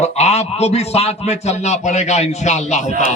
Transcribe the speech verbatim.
और आपको भी साथ में चलना पड़ेगा इंशाअल्लाह।